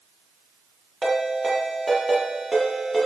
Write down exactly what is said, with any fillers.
(no speech)